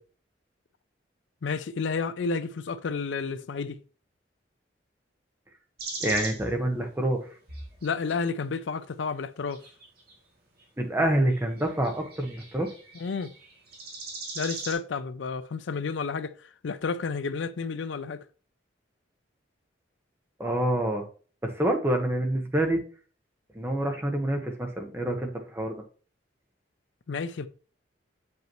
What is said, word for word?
ماشي، ايه اللي هي... ايه اللي هيجيب فلوس اكتر لل- للاسماعيلي؟ يعني تقريبا الاحتراف. لا، الاهلي كان بيدفع اكتر طبعا بالاحتراف. الاهلي كان دفع اكتر من الاحتراف. امم الاهلي اشترى بتاع ب خمسة مليون ولا حاجه، الاحتراف كان هيجيب لنا اتنين مليون ولا حاجه. اه بس برضه انا بالنسبه لي ان هو ما راحش نادي منافس مثلا، ايه رايك انت في الحوار ده؟ ماشي،